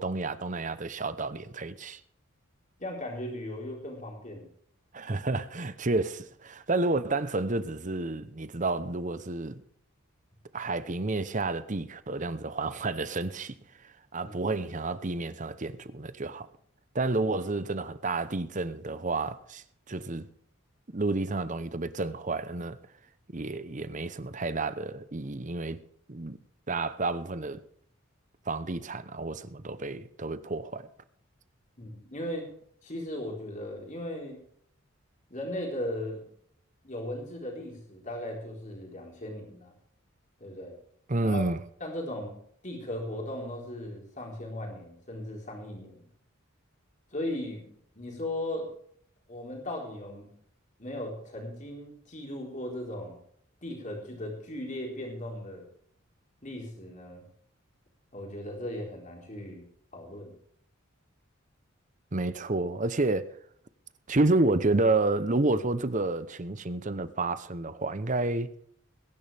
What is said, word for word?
东亚、东南亚的小岛连在一起。这样感觉旅游又更方便。确实，但如果单纯就只是你知道，如果是海平面下的地壳这样子缓缓的升起啊，不会影响到地面上的建筑，那就好。但如果是真的很大的地震的话，就是陆地上的东西都被震坏了，那也也没什么太大的意义，因为大大部分的房地产啊或什么都被都被破坏了。嗯，因为其实我觉得，因为人类的有文字的历史大概就是两千年了，对不对？嗯，像这种地壳活动都是上千万年甚至上亿年，所以你说我们到底有没有曾经记录过这种地壳的剧烈变动的历史呢？我觉得这也很难去讨论。没错，而且其实我觉得，如果说这个情形真的发生的话，应该